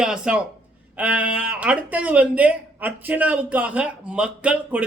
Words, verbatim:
அடுத்தது வந்து அர்ச்சனாவுக்காக மக்கள் கொடு